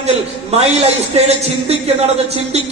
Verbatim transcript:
My life style ചിന്തിക്കുന്നുള്ളത് ചിന്തിക്കും.